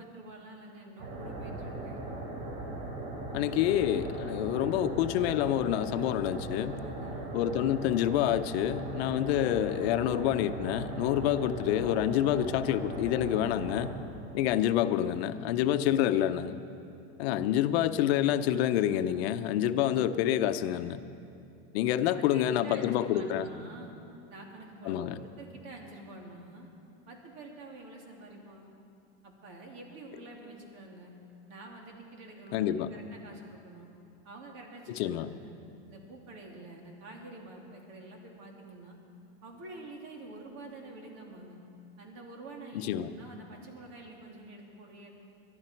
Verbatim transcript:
அன்னைக்கு ரொம்ப கூச்சமே இல்லாம ஒரு ந சம்பவம் நடந்துச்சு. ஒரு ரூ. தொண்ணூற்று ஐந்து ஆச்சு. நான் வந்து ரூ. இருநூறு நீட்டினேன். ரூ. நூறு குடுத்துட்டு ஒரு ரூ. 5க்கு சாக்லேட் குடுத்து, "இது எனக்கு வேணாங்க. நீங்க ரூ. அஞ்சு குடுங்கன்னேன்." ரூ. அஞ்சு சில்லற இல்லன்னாங்க. ஏங்க ரூ. அஞ்சு சில்லற எல்லாம் சில்லறங்கிறீங்க நீங்க. ரூ. அஞ்சு வந்து ஒரு பெரிய காசுங்கன்னேன். "நீங்க இருந்தா குடுங்க. நான் ரூ. பத்து குடுக்குறேன்." நான் கணக்கு போடுவேன். ஆமாங்க. பத்து பேர்கிட்ட ரூ. 5ன்னா பத்து பேருக்கு அவன் எவ்வளோ சம்பாரிப்பான்? அப்ப எப்படி இவங்கலாம் இப்படி வச்சுக்கிறாங்க? நான் வந்து டிக்கெட் எடுக்கும்போது கண்டிப்பா. கரெக்ட்டா காசு குடுக்கணும். அவங்க கரெக்ட்டா செக் நிச்சயமா. பண்ணணும். இந்த பூக்கடைகள்ல, இந்த காய்கறி மார்க்கெட் கடையிலலாம் போய் பார்த்தீங்கன்னா, அவ்வளோ எளிதா இது ரூ. ஒரு தானே விடுங்கம்பாங்க. அந்த ரூ. ஒரு நான் ஈ நிச்சயமா. குடுக்கணும். அந்த பச்சை மிளகாய் இன்னும் கொஞ்சம் எடுத்து போடுறியா?